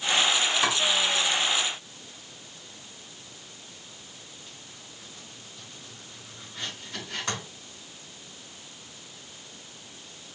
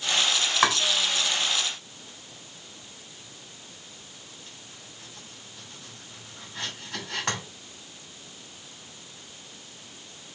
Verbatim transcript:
(no speech)